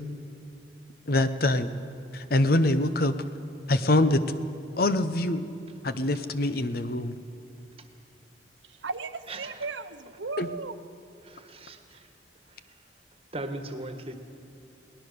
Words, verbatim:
that time. And when I woke up, I found that all of you had left me in the room. I need to see him. Woo! That means you weren't late.